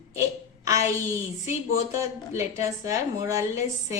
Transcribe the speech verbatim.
I see both the letters are more or less same.